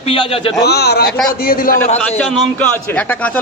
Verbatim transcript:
পেঁয়াজ আছে, কাঁচা লঙ্কা আছে, একটা কাঁচা